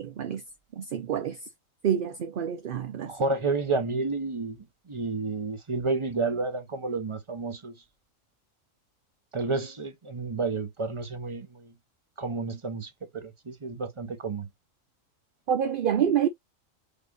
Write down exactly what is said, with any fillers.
¿Cuál es? Ya sé cuál es. Sí, ya sé cuál es, la verdad, sí. Jorge Villamil y, y Silva y Villalba eran como los más famosos. Tal vez eh, en Valledupar no sea muy, muy común esta música, pero sí, sí es bastante común. Jorge Villamil, me dijo.